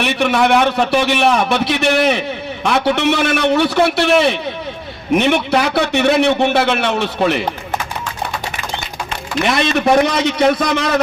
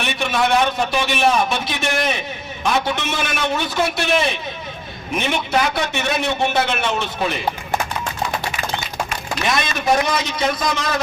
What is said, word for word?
ದಲಿತರು ನಾವ್ಯಾರು ಸತ್ತೋಗಿಲ್ಲ, ಬದುಕಿದ್ದೇವೆ. ಆ ಕುಟುಂಬನ ನಾವು ಉಳಿಸ್ಕೊಂತೀವಿ. ನಿಮಗ್ ತಾಕತ್ತಿದ್ರೆ ನೀವು ಗುಂಡಗಳನ್ನ ಉಳಿಸ್ಕೊಳ್ಳಿ. ನ್ಯಾಯದ ಪರವಾಗಿ ಕೆಲಸ ಮಾಡೋದು